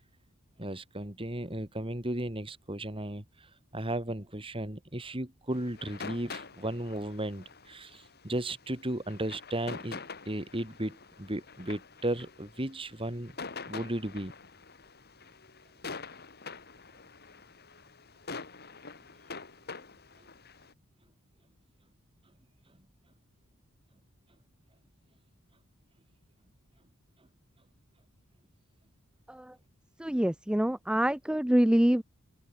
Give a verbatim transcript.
Yes, continue, uh, coming to the next question, I, I have one question. If you could relive one movement just to, to understand it, it, it bit, bit, better, which one would it be? Uh, so yes, you know, I could relive.